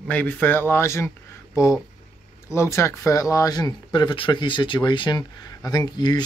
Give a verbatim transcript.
maybe fertilising, but low-tech fertilising, bit of a tricky situation. I think usually